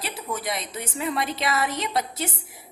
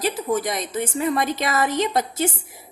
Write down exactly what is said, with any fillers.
विभाजित हो जाए। तो इसमें हमारी क्या आ रही है, पच्चीस